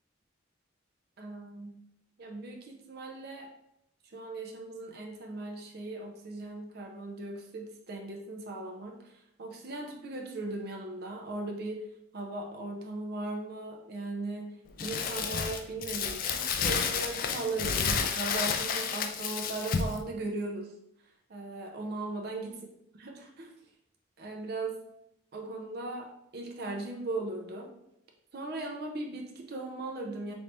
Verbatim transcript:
Em, Ya büyük ihtimalle şu an yaşamımızın en temel şeyi oksijen karbondioksit dengesini sağlamak. Oksijen tüpü götürdüm yanımda. Orada bir hava ortamı var mı? Yani bunu tam olarak bilmediğim için tepkilerini alırdım. Zaten hep astronotlarda falan da görüyoruz. Ee, onu almadan gitsinler. Ee, biraz o konuda ilk tercihim bu olurdu. Sonra yanıma bir bitki tohumu alırdım.